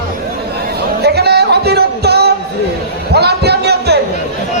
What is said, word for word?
এখানে অতিরিক্ত ভলান্টিয়ার নিয়োগ দেয়।